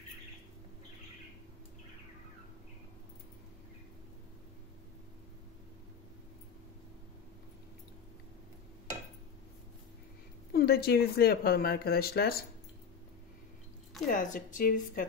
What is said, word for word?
Bunu da cevizli yapalım arkadaşlar. Birazcık ceviz kat